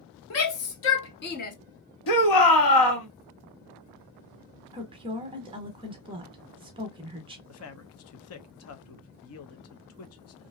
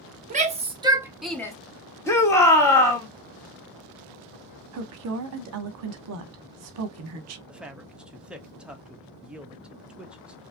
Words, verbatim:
Mister Penis! To, um... Her pure and eloquent blood spoke in her cheek. The fabric is too thick and tough to yield it to the twitches.